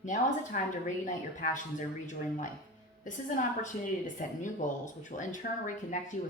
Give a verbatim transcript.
Now is the time to reignite your passions and rejoin life. This is an opportunity to set new goals, which will in turn reconnect you with